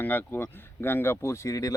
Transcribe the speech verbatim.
गंगापूर गंगापूर शिर्डीला